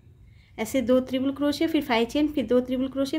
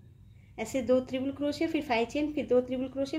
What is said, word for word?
ऐसे दो triple crochet, फिर फाइव चेन, फिर दो ट्रिपल क्रोशिया,